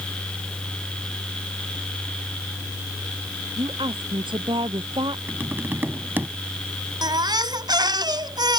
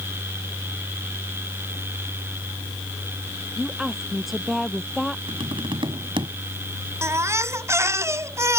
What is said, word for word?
You asked me to bear with that?